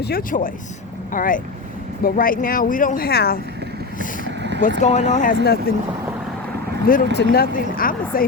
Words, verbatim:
It's your choice. All right. But right now, we don't have, what's going on has nothing, little to nothing, I would say